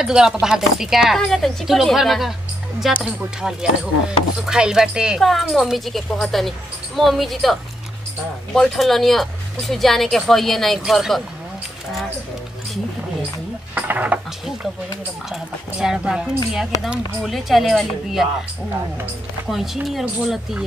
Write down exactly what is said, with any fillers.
दुगला पर बाहर देती का तू लोग घर में जात रही को उठा लिया हो तू खाइल बाटे का मम्मी जी के कहतनी मम्मी जी तो बैठल नहीं कुछ जाने के होइए नहीं घर का ठीक है जी ठीक तो बोले के चार बाकुन बिया के एकदम बोले चले वाली बिया कोई चीज नहीं और बोलती है।